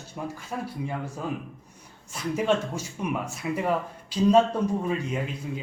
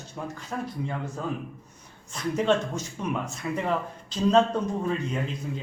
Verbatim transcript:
하지만 가장 중요한 것은 상대가 듣고 싶은 말, 상대가 빛났던 부분을 이야기해 주는 게